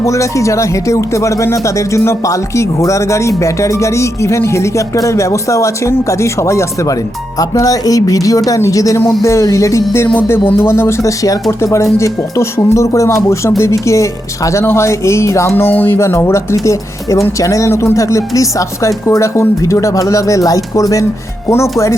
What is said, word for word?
বলে রাখি, যারা হেঁটে উঠতে পারবেন না তাদের জন্য পালকি, ঘোড়ার গাড়ি, ব্যাটারি গাড়ি, ইভেন হেলিকপ্টারের ব্যবস্থাও আছেন, কাজেই সবাই আসতে পারেন। আপনারা এই ভিডিওটা নিজেদের মধ্যে, রিলেটিভদের মধ্যে, বন্ধুবান্ধবের সাথে শেয়ার করতে পারেন যে কত সুন্দর করে মা বৈষ্ণব দেবীকে সাজানো হয় এই রামনবমী বা নবরাত্রিতে। এবং চ্যানেলে নতুন থাকলে প্লিজ সাবস্ক্রাইব করে রাখুন। ভিডিওটা ভালো লাগলে লাইক করবেন। কোনো কোয়ারি